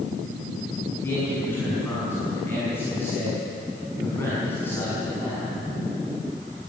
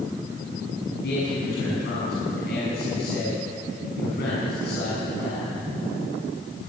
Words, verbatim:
The innkeeper turned round to him, and Anthony said, "Your friend has decided to laugh."